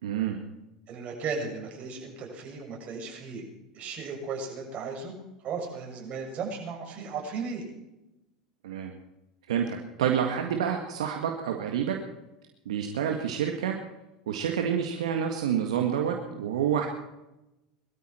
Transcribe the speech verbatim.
إمم. المكان اللي ما تلاقيش قيمتك فيه وما تلاقيش فيه الشيء الكويس اللي أنت عايزه، خلاص ما يلز ما يلزمش إني أقعد فيه، أقعد فيه ليه؟ تمام، فهمتك. طيب لو حد بقى صاحبك أو قريبك بيشتغل في شركة والشركة دي مش فيها نفس النظام دوّة وهو